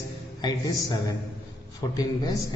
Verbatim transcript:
height is seven. fourteen base